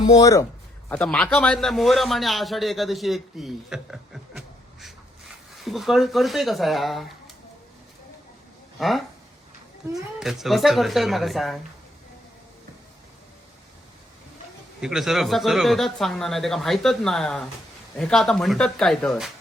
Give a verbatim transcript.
मोहरम. आता माका माहित नाही मोहरम आणि आषाढी एकादशी एक ती तुला कळतंय कसा या हा कसा करतोय मला सांग. इकडे सरळ कसा करतोय सांगणार नाही ते का माहितच नाही हे का आता म्हणतात काय तर